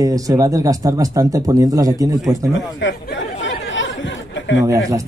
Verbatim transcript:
Eh, se va a desgastar bastante poniéndolas aquí en el puerto, ¿no? No veas las